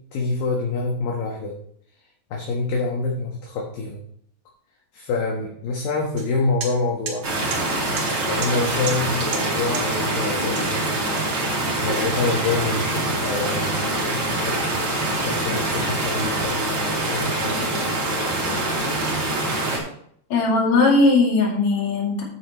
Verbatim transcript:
تيجي فوق دماغك مرة واحدة، عشان كده عمرك ما تتخطيها. فمثلا في اليوم موضوع موضوع أنا مثلا في موضوع ثلاثة مليون آه والله يعني